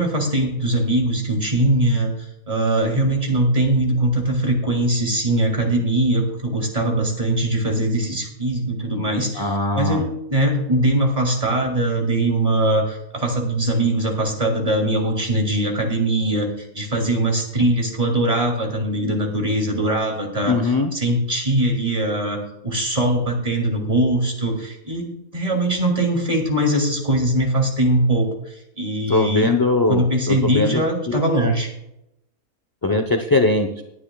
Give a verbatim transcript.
Me afastei dos amigos que eu tinha, hã, realmente não tenho ido com tanta frequência, assim, à academia, porque eu gostava bastante de fazer exercício físico e tudo mais, mas eu, Ah, né, dei uma afastada, dei uma afastada dos amigos, afastada da minha rotina de academia, de fazer umas trilhas que eu adorava estar no meio da natureza, adorava estar uhum, sentir ali a o sol batendo no rosto, e realmente não tenho feito mais essas coisas, me afastei um pouco. tô E quando eu vendo eu tô percebi, vendo já estava que é, longe. tô vendo que é diferente.